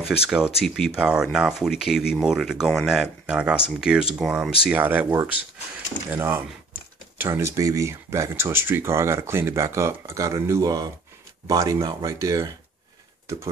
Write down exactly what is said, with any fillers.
Fisker T P power nine forty K V motor to go in that, and I got some gears to go on. I'm gonna see how that works, and um, turn this baby back into a street car. I gotta clean it back up. I got a new uh, body mount right there to put